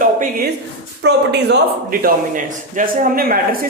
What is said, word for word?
Topic is properties of determinants. जैसे हमने matrices